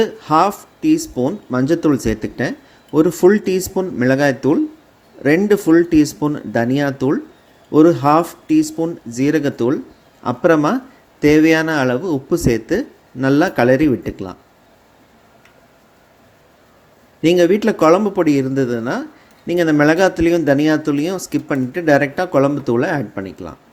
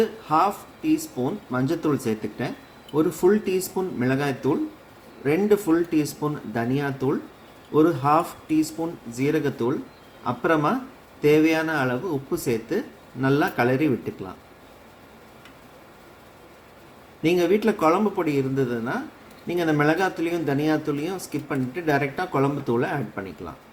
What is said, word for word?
Half teaspoon மஞ்சத்தூள் சேர்த்துக்கிட்டேன். ஒரு ஃபுல் டீஸ்பூன் மிளகாய்த்தூள், ரெண்டு ஃபுல் டீஸ்பூன் தனியாத்தூள், ஒரு ஹாஃப் டீஸ்பூன் ஜீரகத்தூள், அப்புறமா தேவையான அளவு உப்பு சேர்த்து நல்லா கலரி விட்டுக்கலாம். நீங்கள் வீட்டில் குழம்பு பொடி இருந்ததுன்னா நீங்கள் இந்த மிளகாத்தூளையும் தனியாத்தூளையும் ஸ்கிப் பண்ணிவிட்டு டைரெக்டாக குழம்பு தூளை ஆட் பண்ணிக்கலாம்.